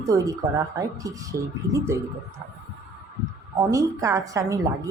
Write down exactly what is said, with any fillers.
তৈরি করা হয় ঠিক সেই ভিলি তৈরি করতে হবে। অনেক গাছ আমি লাগিয়ে